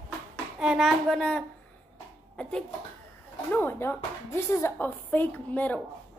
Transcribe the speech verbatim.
And I'm gonna, I think, no I don't. This is a fake metal.